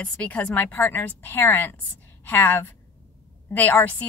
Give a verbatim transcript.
It's because my partner's parents have, they are